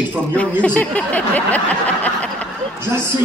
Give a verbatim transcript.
from your music. Just